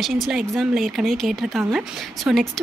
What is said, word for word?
क्वेश्चंसला एग्जाम्ல ஏற்கனவே கேட்டிருக்காங்க. So next